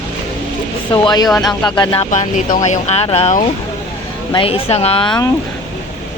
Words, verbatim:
So ayun ang kaganapan dito ngayong araw. May isang